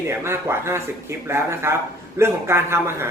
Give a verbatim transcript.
เนี่ยมากกว่าห้าสิบคลิปแล้วนะครับเรื่องของการทำอาหาร